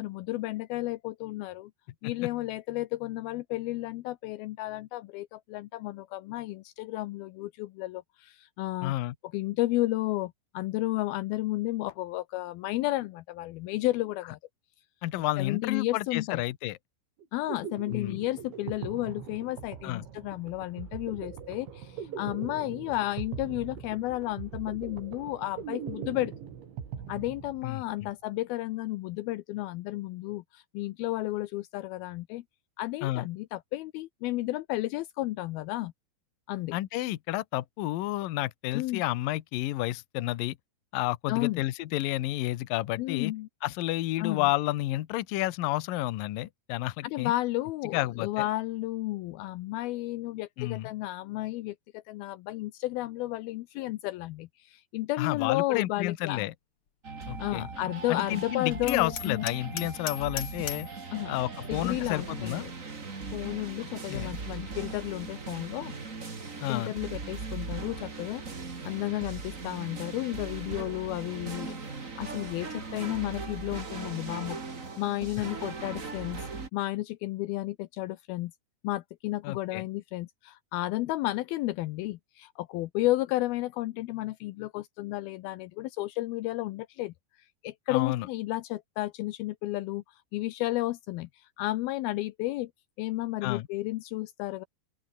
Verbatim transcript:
ముదురు బెండకాయలయిపోతూ ఉన్నారు. వీళ్ళేమో లేత లేతగున్న వాళ్ళు పెళ్ళిళ్ళంట, పేరెంటాలంట, బ్రేకప్‌లంట. మొన్నొక అమ్మాయి ఇన్‌స్టాగ్రామ్‌లో, యూట్యూబ్‌లలో ఆహ్, ఆ! ఒక ఇంటర్వ్యూలో అందరూ అందరి ముందే ఒక ఒక మైనర్ అనమాట వాళ్ళు. మేజర్‌లు గూడా గాదు. అంటే వాళ్ళని సెవెంటీన్ ఇంటర్వ్యూ కూడా ఇయర్స్ ఉంటాయి. చేసారయితే. ఆ! సెవెంటీన్ హ్మ్. ఇయర్స్ పిల్లలు వాళ్ళు ఫేమస్ అయితే ఆ! ఇన్‌స్టాగ్రామ్‌లో వాళ్ళని ఇంటర్వ్యూ జేస్తే, ఆ అమ్మాయి ఆ ఇంటర్వ్యూలో కెమెరాలో అంతమంది ముందు ఆ అబ్బాయికి ముద్దు పెడుతుంది. "అదేంటమ్మా అంత హుహు. అసభ్యకరంగా నువ్వు ముద్దు పెడుతున్నావు అందరి ముందు. మీ ఇంట్లో వాళ్ళు గూడా చూస్తారు గదా!" అంటే, ఆ! "అదేంటండి తప్పేంటి? మేమిద్దరం పెళ్లి చేసుకుంటాం గదా!" అంది. అంటే ఇక్కడ తప్పు నాకు తెలిసి హ్మ్. ఆ అమ్మాయికి వయసు చిన్నది. ఆహ్, కొద్దిగా అవును. తెలిసి తెలియని ఏజ్ కాబట్టి, హ్మ్. అసలు ఈడు అవును. వాళ్ళని ఇంటర్వ్యూ చేయాల్సిన అవసరం ఏముందండి అంటే జనాలకి? వాళ్ళు, పిచ్చి కాకపోతే. వాళ్ళు ఆ అమ్మాయిను హ్మ్. వ్యక్తిగతంగా ఆ అమ్మాయి, వ్యక్తిగతంగా ఆ అబ్బాయి ఇన్‌స్టాగ్రామ్‌లో వాళ్ళు ఇన్‌ఫ్లుయెన్సర్‌లండి. ఆహా! ఇంటర్వ్యూల్లో వాళ్ళు కూడా వాళ్ళకి ఇన్‌ఫ్లుయెన్సర్‌లే. ఆ! ఓకే. అర్ధ అంటే దీనికి డిగ్రీ అర్ధపర్ధం అవసరం లేదా? లేకుండా ఇన్‌ఫ్లుయెన్సర్ అవ్వాలంటే అహా! ఆహ్, ఒక ఫోన్ ఉంటే డిగ్రీలు అవసరం సరిపోతుందా? లేదు. ఫోనుండి చక్కగా ఓకే. మంచి మంచి ఫిల్టర్లుంటాయి ఫోన్‌లో. ఆ! ఫిల్టర్లు పెట్టేసుకుంటారు చక్కగా. అందంగా కనిపిస్తా ఉంటారు. ఇంకా వీడియోలు అవి ఇవి అసలు ఏ చెత్తయినా మన ఫీడ్‌లో ఉంటుందండి బాబు. మా ఆయన నన్ను కొట్టాడు ఫ్రెండ్స్. మా ఆయన చికెన్ బిర్యానీ తెచ్చాడు ఫ్రెండ్స్. మా అత్తకి నాకు ఓకే. గొడవైంది ఫ్రెండ్స్. అదంతా మనకెందుకండి? ఒక ఉపయోగకరమైన కంటెంట్ మన ఫీడ్‌లోకొస్తుందా లేదా అనేది కూడా సోషల్ మీడియాలో ఉండట్లేదు. ఎక్కడ అవును. చూసినా ఇలా చెత్త, చిన్న చిన్న పిల్లలు ఈ విషయాలే వస్తున్నాయి. ఆ అమ్మాయినడిగితే, "ఏమ్మా మరి మీ ఆ! పేరెంట్స్ చూస్తారు గదా!"